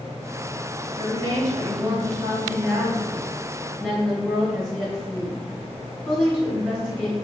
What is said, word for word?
Revenge is more tough analysis than the world has yet seen. Fully to investigate